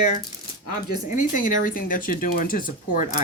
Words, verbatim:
there. Um, just anything and everything that you're doing to support